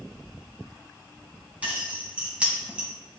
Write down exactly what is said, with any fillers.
(no speech)